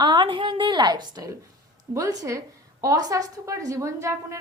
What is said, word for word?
Unhealthy lifestyle. বলছে অস্বাস্থ্যকর জীবনযাপনের